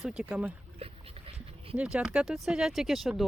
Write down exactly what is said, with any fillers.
Сутіками. Дівчатка тут сидять тільки що дома.